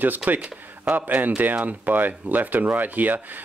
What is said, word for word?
just click up and down by left and right here,